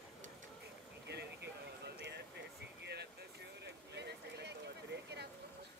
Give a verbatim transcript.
Quiere decir que era doce horas. Quiere decir que era